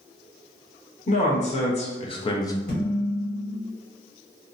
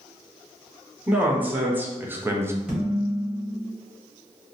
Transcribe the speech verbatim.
"Nonsense!" exclaimed